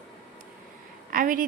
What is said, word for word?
આવી રીતે